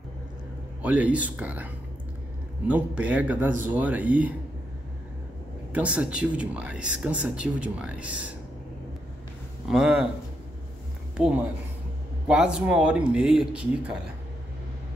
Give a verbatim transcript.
Olha isso, cara. Não pega das horas aí. Cansativo demais, cansativo demais. Mano, pô, mano, quase uma hora e meia aqui, cara.